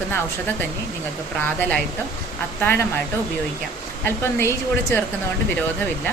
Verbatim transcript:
വെക്കുന്ന ഔഷധക്കഞ്ഞി നിങ്ങൾക്ക് പ്രാതലായിട്ടോ അത്താഴമായിട്ടോ ഉപയോഗിക്കാം. അല്പം നെയ്യ് കൂടെ ചേർക്കുന്നതുകൊണ്ട് വിരോധമില്ല.